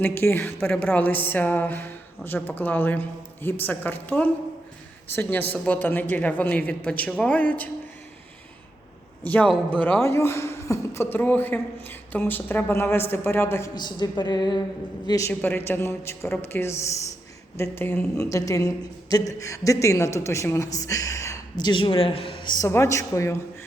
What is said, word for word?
Ники перебралися, вже поклали гіпсокартон. Сьогодні субота, неділя, вони відпочивають. Я убираю потрохи, тому що треба навести порядок і сюди пере... віші перетягнути, коробки з дитин. Дитин... Дитина тут ось у нас дежурить з собачкою.